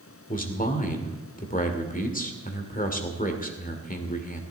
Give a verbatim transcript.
Was mine, the bride repeats, and her parasol breaks in her angry hand.